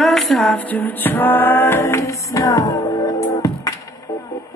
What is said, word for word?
Just have to trust now.